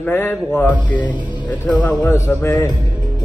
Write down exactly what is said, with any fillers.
Man walking until I was a man.